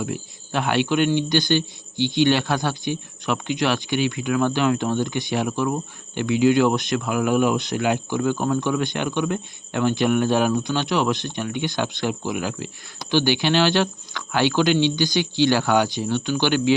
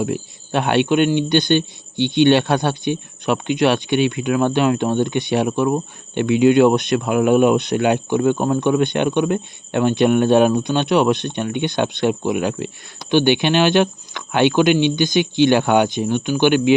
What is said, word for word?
হবে। তা হাইকোর্টের নির্দেশে কি কি লেখা থাকছে সব কিছু আজকের এই ভিডিওর মাধ্যমে আমি তোমাদেরকে শেয়ার করব। তাই ভিডিওটি অবশ্যই ভালো লাগলে অবশ্যই লাইক করবে, কমেন্ট করবে, শেয়ার করবে এবং চ্যানেলে যারা নতুন আছো অবশ্যই চ্যানেলটিকে সাবস্ক্রাইব করে রাখবে। তো দেখে নেওয়া যাক হাইকোর্টের নির্দেশে কি লেখা আছে। নতুন করে